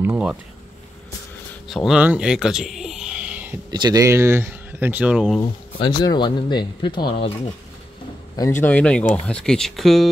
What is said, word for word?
없는 것 같아요. 그래서 오늘은 여기까지. 이제 내일 엔진 오일 엔진 오일 왔는데 필터가 나가지고 엔진 오일은 이거 에스케이 지크